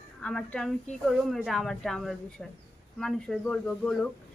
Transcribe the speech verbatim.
আমারটা আমি কী করবো, এটা আমারটা আমার বিষয়। মানুষ বলবো বলুক,